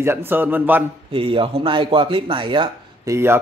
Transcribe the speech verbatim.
dẫn sơn vân vân. Thì hôm nay qua clip này á thì